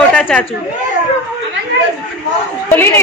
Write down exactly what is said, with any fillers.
छोटा चाचू बोली नहीं